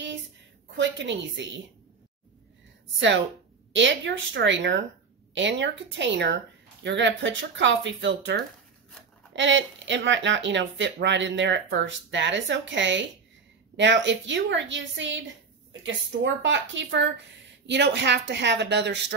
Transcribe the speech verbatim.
quick and easy. So in your strainer, in your container, you're going to put your coffee filter, and it, it might not, you know, fit right in there at first. That is okay. Now, if you are using like a store-bought kefir, you don't have to have another strainer.